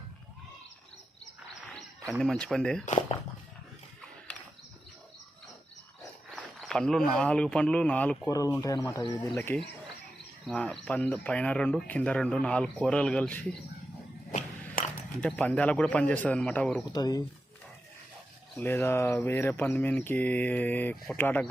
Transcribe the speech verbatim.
పంది మంచి పంది. పండ్లు నాలుగు పండ్లు నాలుగు కూరలు ఉంటాయన్నమాట వీళ్ళకి. పంద పైన రెండు కింద రెండు నాలుగు కూరలు కలిసి అంటే పందాలకు కూడా పనిచేస్తుంది అనమాట. ఉరుకుతుంది లేదా వేరే పంది మీదకి కొట్లాట